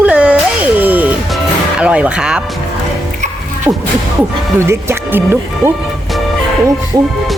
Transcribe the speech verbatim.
เลยอร่อยปะครับอุ๊ยอุ๊ยดูเด็กยักษ์กินดูอุ๊ยอุ๊ย